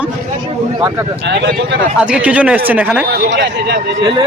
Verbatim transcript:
আজকে কি জন্য এসেছেন এখানে?